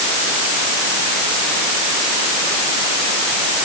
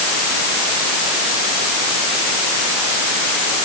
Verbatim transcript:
(no speech)